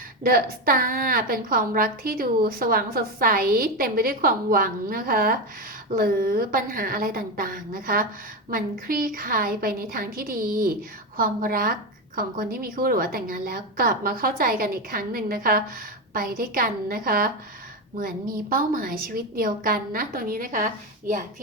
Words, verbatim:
The Star เป็นความรักที่ดูสว่างสดใสเต็มไปด้วยความหวังนะคะหรือปัญหาอะไรต่างๆนะคะมันคลี่คลายไปในทางที่ดีความรักของคนที่มีคู่หรือว่าแต่งงานแล้วกลับมาเข้าใจกันอีกครั้งหนึ่งนะคะไปด้วยกันนะคะเหมือนมีเป้าหมายชีวิตเดียวกันนะตัวนี้นะคะอยาก